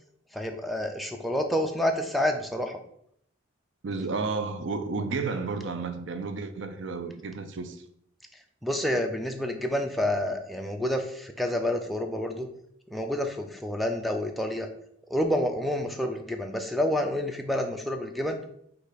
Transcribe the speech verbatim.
فهيبقى الشوكولاته وصناعه الساعات بصراحه. بس اه و- والجبن برضو عامة بيعملوا جبن حلو أوي، جبن سويسري. بص، هي بالنسبه للجبن ف يعني موجوده في كذا بلد في اوروبا برضو، موجوده في في هولندا وايطاليا. اوروبا عموما مشهوره بالجبن، بس لو هنقول ان في بلد مشهوره بالجبن